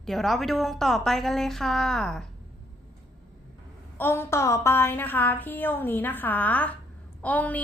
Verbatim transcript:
เดี๋ยวเราไปดูองค์ต่อไปกันเลยค่ะองค์ต่อไปนะคะพี่องค์นี้นะคะองค์นี้